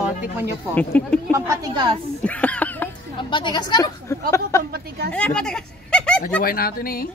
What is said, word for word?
O, tikman nyo po. Pampatigas. Pampatigas ka na? Opo, pampatigas. Pampatigas. Najiwain natin eh.